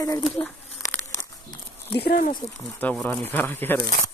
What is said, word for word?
इधर दिख रहा दिख रहा है ना सब। तब रहा निकारा कह रहे हो।